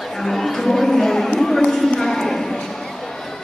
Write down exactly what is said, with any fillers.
然后我也如何去发展